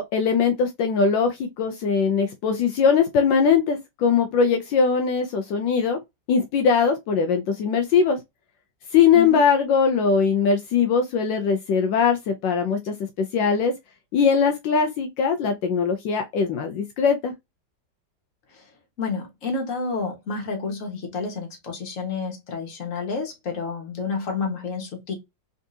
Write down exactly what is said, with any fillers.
elementos tecnológicos en exposiciones permanentes, como proyecciones o sonido, inspirados por eventos inmersivos. Sin Ujú. embargo, lo inmersivo suele reservarse para muestras especiales y en las clásicas la tecnología es más discreta. Bueno, he notado más recursos digitales en exposiciones tradicionales, pero de una forma más bien sutil.